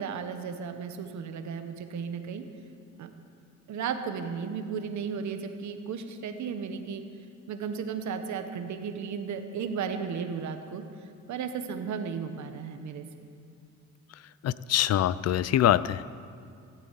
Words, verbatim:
आलस जैसा महसूस होने लगा है मुझे कहीं ना कहीं। रात को मेरी नींद भी पूरी नहीं हो रही है, जबकि कोशिश रहती है मेरी कि मैं कम से कम सात से आठ घंटे की नींद एक बारी में ले लूँ रात को, पर ऐसा संभव नहीं हो पा रहा है मेरे से। अच्छा, तो ऐसी बात है।